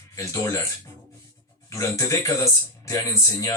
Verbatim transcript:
el dólar. Durante décadas te han enseñado